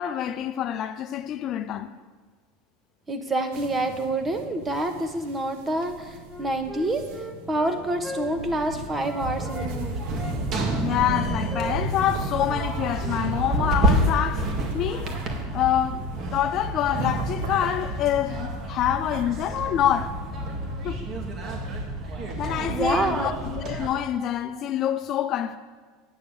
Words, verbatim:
or waiting for electricity to return. Exactly, I told him that this is not the nineties. Power cuts don't last five hours anymore. Yes, like parents have so many fears. My mom always asks me, uh, daughter, uh, electric car is have an engine or not? Then I say, Yeah, no, there is no engine. She looked so confused.